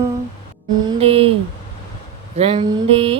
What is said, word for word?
రండి రండి